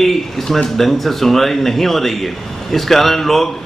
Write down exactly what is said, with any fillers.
इसमें ढंग से सुनवाई नहीं हो रही है, इस कारण लोग